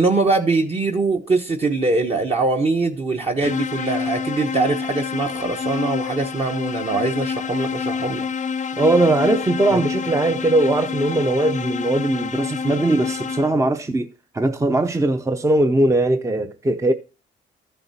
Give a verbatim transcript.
ان هم بقى بيديروا قصه ال- ال- العواميد والحاجات دي كلها. اكيد انت عارف حاجه اسمها خرسانه وحاجه اسمها مونه، لو عايزني اشرحهم لك اشرحهم لك. اه انا عارفهم طبعا بشكل عام كده، واعرف ان هم مواد من مواد الدراسه في مدني، بس بصراحه ما اعرفش بيه حاجات خ... ما اعرفش غير الخرسانه والمونه يعني ك... ك... ك...